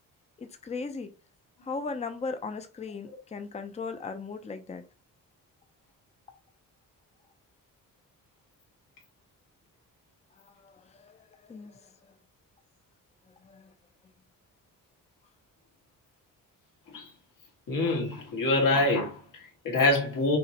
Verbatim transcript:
It's crazy how a number on a screen can control our mood like that. Yes. Hmm, you are right. It has both